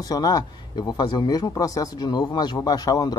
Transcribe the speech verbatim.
funcionar, eu vou fazer o mesmo processo de novo, mas vou baixar o Android